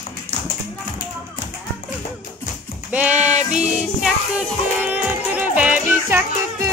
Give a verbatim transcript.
Baby shark, baby shark.